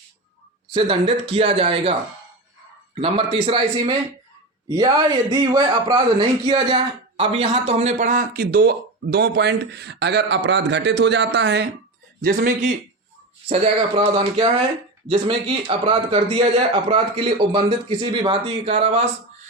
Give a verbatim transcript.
से दंडित किया जाएगा। नंबर तीसरा इसी में, या यदि वह अपराध नहीं किया जाए। अब यहां तो हमने पढ़ा कि दो दो पॉइंट, अगर अपराध घटित हो जाता है जिसमें कि सजा का प्रावधान क्या है, जिसमें कि अपराध कर दिया जाए, अपराध के लिए उपबंधित किसी भी भांति के कारावास